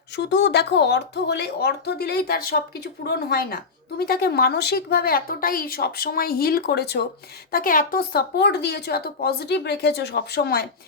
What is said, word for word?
শুধু দেখো অর্থ হলে, অর্থ দিলেই তার সব কিছু পূরণ হয় না। তুমি তাকে মানসিকভাবে এতটাই সবসময় হিল করেছো, তাকে এত সাপোর্ট দিয়েছো, এত পজিটিভ রেখেছো সবসময়,